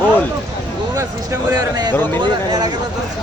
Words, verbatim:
ফুল Google system করে আর না